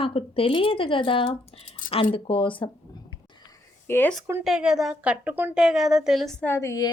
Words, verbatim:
నాకు తెలియదు కదా, అందుకోసం వేసుకుంటే కదా కట్టుకుంటే కదా తెలుస్తుంది